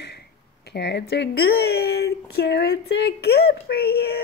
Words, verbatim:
Carrots are good. Carrots are good for you.